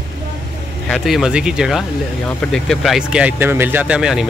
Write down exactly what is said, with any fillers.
है तो ये मज़े की जगह। यहाँ पर देखते हैं प्राइस क्या है, इतने में मिल जाता है हमें या नहीं